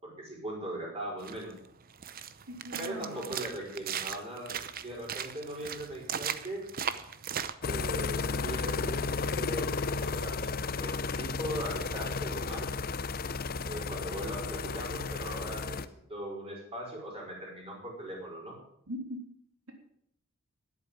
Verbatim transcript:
porque si juntos gastábamos menos. Pero tampoco le recriminaba nada. Y de repente en noviembre me dijeron que sí puedo agregarse más cuando vuelva a platicarlo, pero ahora necesito un espacio, o sea, me terminó por teléfono, ¿no?